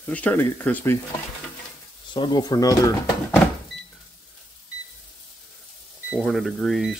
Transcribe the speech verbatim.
They're starting to get crispy, so I'll go for another four hundred degrees.